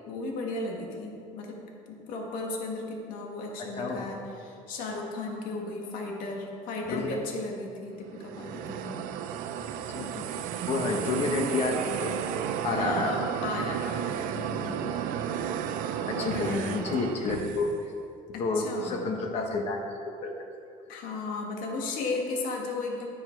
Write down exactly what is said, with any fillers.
वो भी बढ़िया लगी थी, मतलब प्रॉपर उसके अंदर कितना वो एक्शन अच्छा दिखाया है। शाहरुख खान की हो गई फाइटर, फाइटर भी अच्छी लगी थी दीपिका पादुकोण की। वो है जूनियर एनटीआर आ रहा आ रहा अच्छी अच्छी अच्छी लगी वो तो अच्छा। स्वतंत्रता सेनानी। हाँ मतलब वो शेर के साथ जो वो एकदम